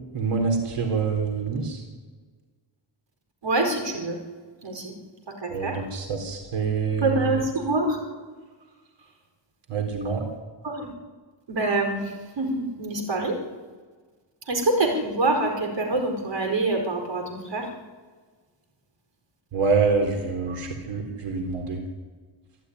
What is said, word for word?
Monastir euh, Nice. Ouais, si tu veux. Vas-y, tant qu'à faire. Donc ça serait... Faudrait aussi voir. Ouais, dis-moi. Ben, Nice Paris. Est-ce que tu as pu voir à quelle période on pourrait aller euh, par rapport à ton frère? Ouais, je, je sais plus, je vais lui demander.